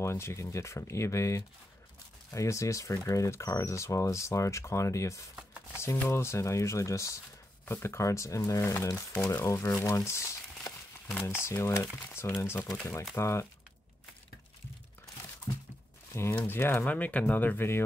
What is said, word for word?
ones you can get from eBay. I use these for graded cards as well as large quantity of singles, and I usually just put the cards in there and then fold it over once and then seal it so it ends up looking like that. And yeah, I might make another video